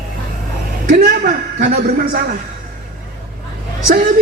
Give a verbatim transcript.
Kenapa? Karena bermasalah. Saya